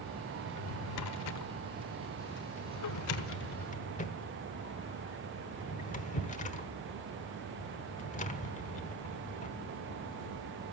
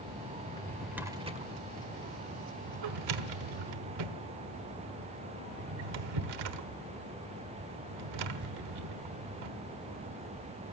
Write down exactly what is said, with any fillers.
(no speech)